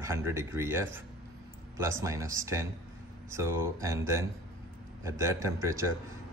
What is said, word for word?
one hundred degree F, plus minus ten. So, and then at that temperature,